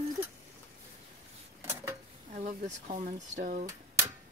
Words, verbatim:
I love this Coleman stove.